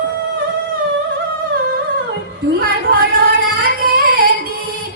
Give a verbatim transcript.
তোমার ঘরের আগে